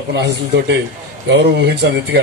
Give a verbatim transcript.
ఆశీస్సులతోటి ఎవరు ఊహించని రీతిగా